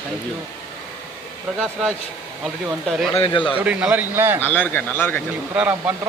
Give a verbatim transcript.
Thank you. Prakash Raj already வந்துட்டாரு. எப்படி நல்லா இருக்கீங்களா? நல்லா இருக்கேன் நல்லா இருக்கேன். ப்ரோக்ராம் பண்ணுறோம்.